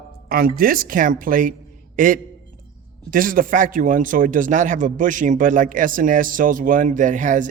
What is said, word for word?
on this cam plate, it this is the factory one, so it does not have a bushing, but like S N S sells one that has